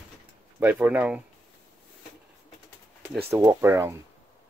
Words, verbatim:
Bye for now. Just to walk around.